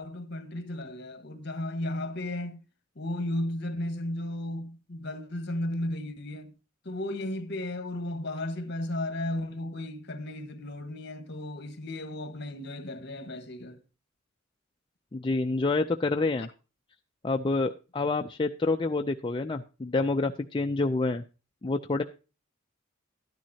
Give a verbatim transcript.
Out of country चला गया, और जहाँ यहाँ पे है वो यूथ जनरेशन जो गलत संगत में गई हुई है, तो वो यहीं पे है और वो बाहर से पैसा आ रहा है, उनको कोई करने की लोड नहीं है, तो इसलिए वो अपना एंजॉय कर रहे हैं पैसे का। जी इंजॉय तो कर रहे हैं। अब अब आप क्षेत्रों के वो देखोगे ना, डेमोग्राफिक चेंज जो हुए हैं वो थोड़े